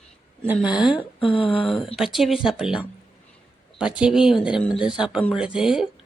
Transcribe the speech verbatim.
நம்ம பச்சையாகவே சாப்பிட்லாம். பச்சையாகவே வந்து நம்ம வந்து சாப்பிடும் பொழுது